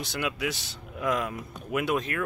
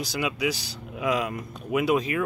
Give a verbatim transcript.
loosen up this um, window here.